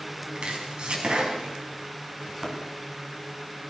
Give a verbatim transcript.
(no speech)